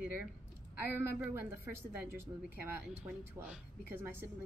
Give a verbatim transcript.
Theater. I remember when the first Avengers movie came out in twenty twelve because my siblings